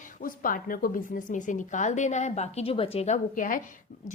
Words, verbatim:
उस पार्टनर को बिजनेस में से निकाल देना है। बाकी जो बचेगा वो क्या है,